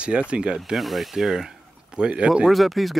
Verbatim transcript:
See, I think got bent right there. Wait, what, where's that piece go?